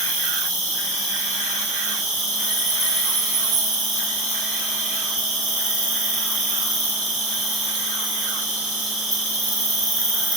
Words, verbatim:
(no speech)